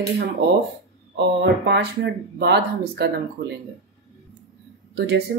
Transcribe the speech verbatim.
हम ऑफ और पाँच मिनट बाद हम इसका दम खोलेंगे। तो जैसे